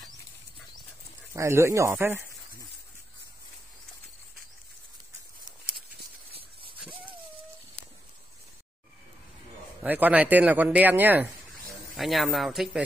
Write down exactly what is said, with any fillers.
Này lưỡi nhỏ phết. Đấy, con này tên là con đen nhá. Anh em nào thích về